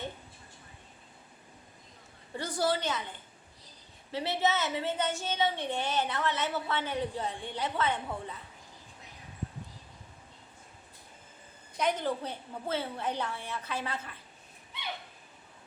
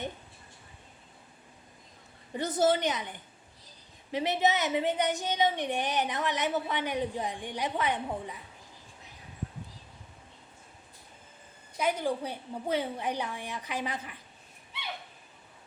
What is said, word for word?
ဘယ်သူဆိုးနေရလဲမမေပြောရမမေတန်ရှင်းလုံးနေတယ်နောက်ကလိုက်မဖွားနဲ့လို့ပြောတယ်လေလိုက်ဖွားတယ်မဟုတ်လားတိုက်တယ်လို့ခွင့်မပွင့်ဘူးအဲ့လောင်ရင်ကခိုင်မခိုင်